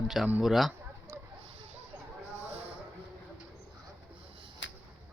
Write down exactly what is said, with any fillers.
জাম্বুরা।